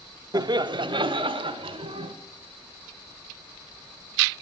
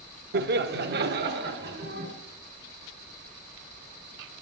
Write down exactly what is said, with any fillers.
(no speech)